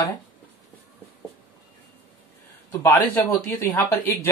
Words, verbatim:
है। तो बारिश जब होती है तो यहाँ पर एक